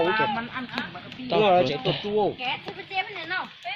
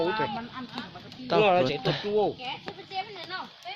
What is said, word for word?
มันăn thịt mà cái gì? Tao sẽ tự tu.